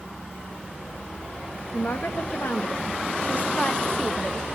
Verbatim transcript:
Margaret, look around. There's five to see, but